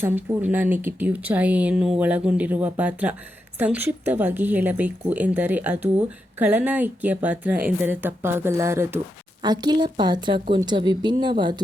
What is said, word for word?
ಸಂಪೂರ್ಣ ನೆಗೆಟಿವ್ ಛಾಯೆಯನ್ನು ಒಳಗೊಂಡಿರುವ ಪಾತ್ರ. ಸಂಕ್ಷಿಪ್ತವಾಗಿ ಹೇಳಬೇಕು ಎಂದರೆ ಅದು ಖಳನಾಯಕಿಯ ಪಾತ್ರ ಎಂದರೆ ತಪ್ಪಾಗಲಾರದು. ಅಖಿಲ ಪಾತ್ರ ಕೊಂಚ ವಿಭಿನ್ನವಾದುದು.